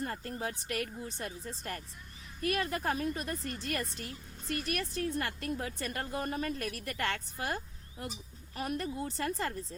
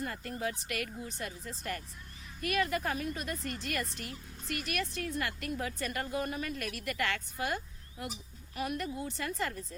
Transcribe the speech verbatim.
nothing but State Goods Services Tax. Here the coming to the C G S T. C G S T is nothing but central government levy the tax for uh, on the goods and services.